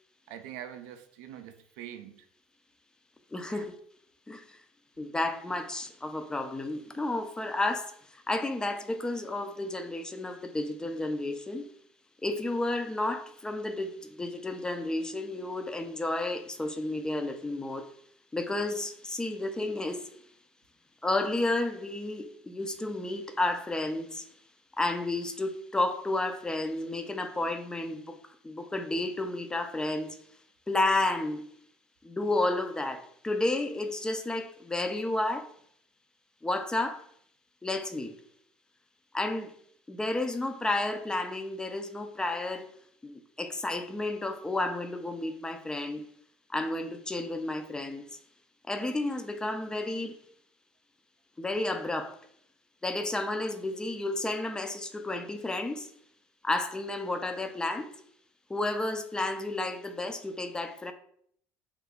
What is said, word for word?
I think I will just, you know, just faint. That much of a problem. No, for us, I think that's because of the generation of the digital generation. If you were not from the dig- digital generation, you would enjoy social media a little more. Because, see, the thing is, earlier we used to meet our friends and we used to talk to our friends, make an appointment, book book a day to meet our friends, plan, do all of that. Today it's just like where you are, what's up, let's meet. And there is no prior planning, there is no prior excitement of, oh, I'm going to go meet my friend, I'm going to chill with my friends. Everything has become very very abrupt, that if someone is busy, you'll send a message to twenty friends asking them what are their plans. Whoever's plans you like the best, you take that friend